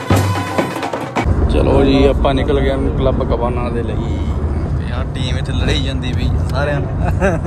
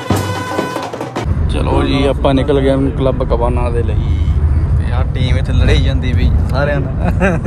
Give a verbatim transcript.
चलो जी आप निकल गए क्लब कबाना दे लई। टीम च लड़ाई जाती भी सारे